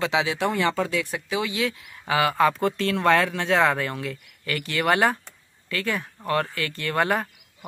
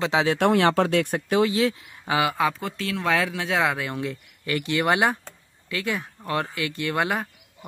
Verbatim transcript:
बता देता हूँ। यहाँ पर देख सकते हो ये आ, आपको तीन वायर नज़र आ रहे होंगे, एक ये वाला, ठीक है, और एक ये वाला